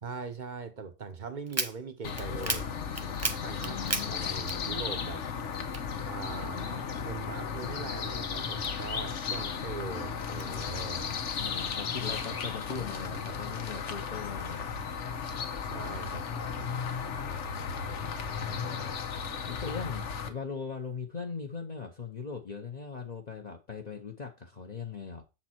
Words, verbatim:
ใช่ใช่แต่แบบต่างชาติไม่มีเขาไม่มีเกรงใจเลยต่างชาติยุโรปแบบอ่าเป็นแบบเนเธอร์แลนด์นะครับผมก็ฝรั่งเศสอะไรอย่างเงี้ยเขาคิดแล้วก็จะพูดอะไรแต่ว่าไม่เหมือนฟิลเตอร์ใช่ครับเพื่อนวาโลวาโลมีเพื่อนมีเพื่อนไปแบบโซนยุโรปเยอะเลยเนี่ยวาโลไปแบบไปไปรู้จักกับเขาได้ยังไงอ่ะ